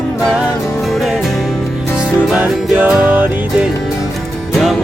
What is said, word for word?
만물에 수많은 별이 되리